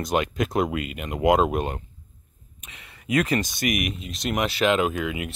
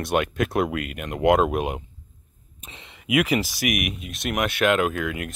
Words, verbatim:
like pickler weed and the water willow. You can see, you can see my shadow here, and you can